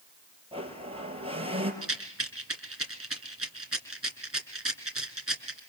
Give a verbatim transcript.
(no speech)